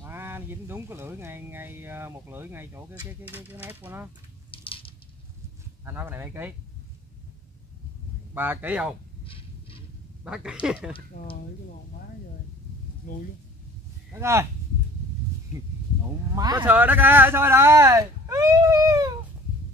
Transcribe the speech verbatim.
À, dính đúng cái lưỡi ngay ngay một lưỡi ngay chỗ cái cái cái cái, cái mép của nó. Anh nói cái này mấy ký? ba ký không? ba ký. Trời cái lồn má rồi. Lùi luôn. Đất ơi. Đủ má. Có sợi đất ơi, sợi đây.